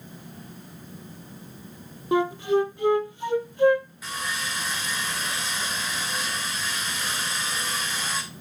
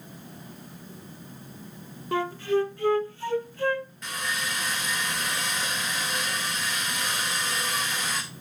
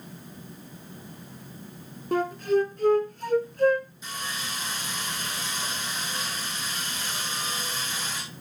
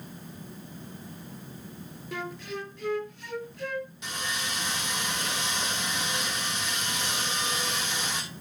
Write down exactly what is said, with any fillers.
(no speech)